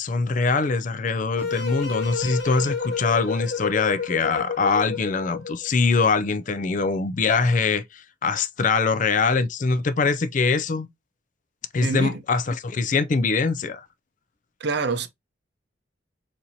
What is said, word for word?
son reales alrededor del mundo. No sé si tú has escuchado alguna historia de que a, a alguien le han abducido, a alguien tenido un viaje astral o real. Entonces, ¿no te parece que eso es de hasta suficiente evidencia? Claro,